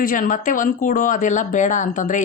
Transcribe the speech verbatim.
confusion ಮತ್ತೆ ಒಂದು ಕೂಡೋ ಅದೆಲ್ಲ ಬೇಡ ಅಂತಂದರೆ